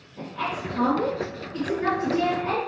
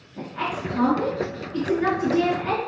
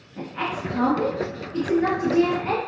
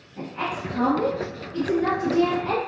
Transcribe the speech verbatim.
And as comics, it's not just an